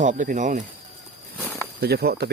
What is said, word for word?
ชอบเลยพี่น้องนี่โดยเฉพาะตะ